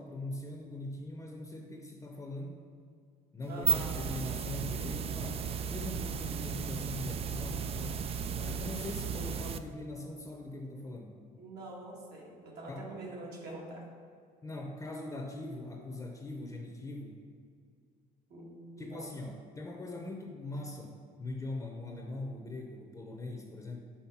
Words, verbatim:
pronunciando bonitinho, mas eu não sei do que, que você está falando. Não, não, não. Não sei se quando eu falo de inclinação, tu sabe do que eu estou falando. Não, não sei. Eu estava até com medo de te perguntar. Não, caso dativo, acusativo, genitivo. Hum. Tipo assim, ó, tem uma coisa muito massa no idioma, no alemão, no grego, no polonês, por exemplo.